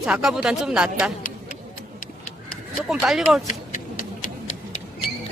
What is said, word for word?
아까보단 좀 낫다. 조금 빨리 걸었지.